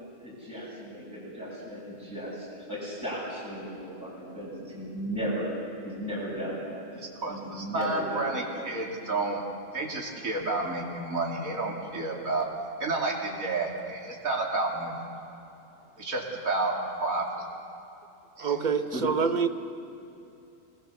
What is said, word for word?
It's yes, and make a good adjustment. It's yes. Like stops when you go fucking fences. He's never, he's never done that. It's because the style-branded kids don't, they just care about making money. They don't care about, they're not like their dad, man. It's not about money. It's just about profit. Okay, so let me